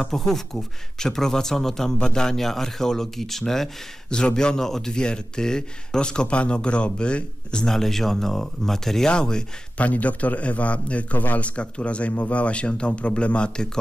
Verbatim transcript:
pochówków. Przeprowadzono tam badania archeologiczne, zrobiono odwierty, rozkopano groby, znaleziono materiały. Pani doktor Ewa Kowalska, która zajmowała się tą problematyką,